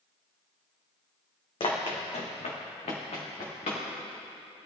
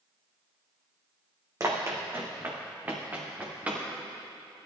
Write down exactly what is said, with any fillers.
(no speech)